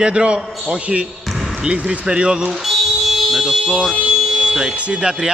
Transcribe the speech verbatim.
Κέντρο, όχι, λήξη περίοδου με το σκορ στο εξήντα τρία.